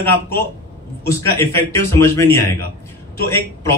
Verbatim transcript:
आपको उसका इफेक्टिव समझ में नहीं आएगा। तो एक